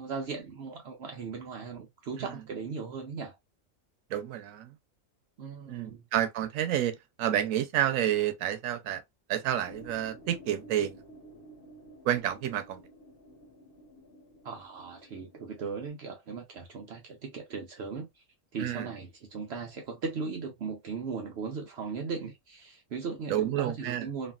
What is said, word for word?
giao diện ngoại ngoại hình bên ngoài hơn, chú trọng Ừm. cái đấy nhiều hơn ấy nhỉ? Đúng rồi đó. Ừm, Ừm. rồi còn thế thì, ờ, bạn nghĩ sao thì tại sao tại tại sao lại, ờ, tiết kiệm tiền quan trọng khi mà còn trẻ? Ờ, thì đối với tớ đến, kiểu, nếu mà, kiểu, chúng ta, kiểu, tiết kiệm tiền sớm ấy, thì sau Ừm. này thì chúng ta sẽ có tích lũy được một cái nguồn vốn dự phòng nhất định này. Ví dụ như ở Đúng trong đó luôn sử dụng cái ha. nguồn